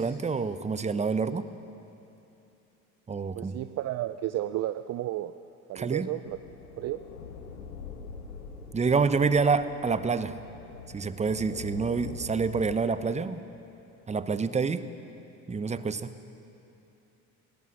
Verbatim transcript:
restaurante o como así al lado del horno? ¿O Pues sí, como para que sea un lugar como cálido? caluroso, no frío. Yo digamos, yo me iría a la, a la playa. Si se puede, si, si uno sale por ahí al lado de la playa, a la playita ahí y uno se acuesta.